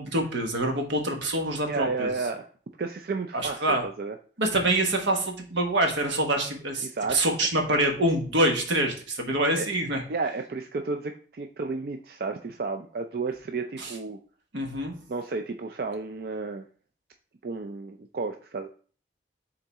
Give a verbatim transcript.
o teu peso, agora vou para outra pessoa, vou dar yeah, para o peso. Yeah, yeah. Porque assim seria muito Acho fácil. Que mas também ia ser fácil, tipo, magoar-te, era só dar tipo, tipo, socos na parede, um, dois, três, tipo, isso também não é assim, né? Yeah, é por isso que eu estou a dizer que tinha que ter limites, sabes? Tipo, sabe? A dor seria tipo, uhum. não sei, tipo, sabe, um, uh, tipo um corte, sabe?